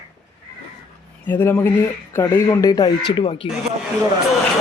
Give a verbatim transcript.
ഏതായാലും നമുക്കിനി കടയിൽ കൊണ്ടുപോയിട്ട് അയച്ചിട്ട് ബാക്കി